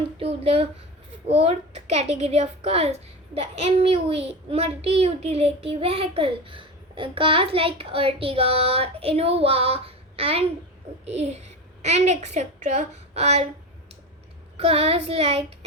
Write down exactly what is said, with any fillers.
to the fourth category of cars, the M U V, multi-utility vehicle. Uh, cars like Ertiga, Innova, and and et cetera are cars like